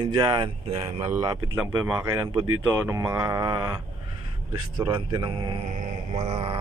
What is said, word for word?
Diyan, yan, malalapit lang po yung mga kainan po dito ng mga restaurante ng mga